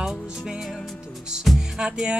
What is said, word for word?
aos ventos até